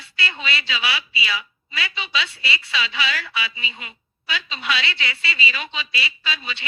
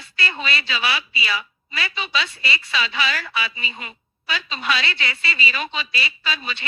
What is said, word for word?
हंसते हुए जवाब दिया, मैं तो बस एक साधारण आदमी हूँ, पर तुम्हारे जैसे वीरों को देखकर मुझे